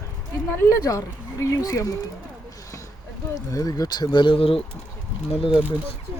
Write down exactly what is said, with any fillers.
ഇത് നല്ല jar reuse ചെയ്യാൻ പറ്റും. Very good. എന്തായാലും അതൊരു നല്ലൊരു ആംബിയൻസ്.